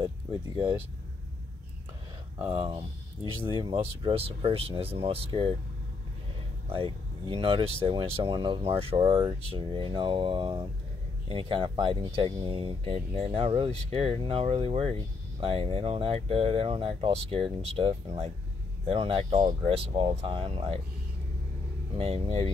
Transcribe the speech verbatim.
with you guys. Um, usually the most aggressive person is the most scared. Like, you notice that when someone knows martial arts or they know um, any kind of fighting technique, they're, they're not really scared and not really worried. Like, they don't act uh, they don't act all scared and stuff, and like they don't act all aggressive all the time. Like, I mean, maybe